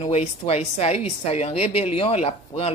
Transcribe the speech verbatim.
Nous voyons histoire ça, ça y en rébellion, la prend